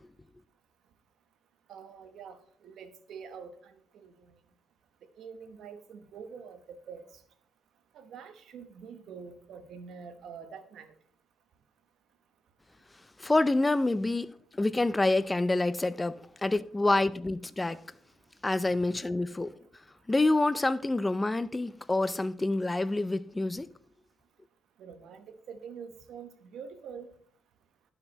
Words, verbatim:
Uh, yeah, let's stay out until evening. The evening vibes in Goa are the best. Uh, where should we go for dinner uh, that night? For dinner, maybe we can try a candlelight setup at a quiet beach track, as I mentioned before. Do you want something romantic or something lively with music? The romantic setting is, sounds beautiful.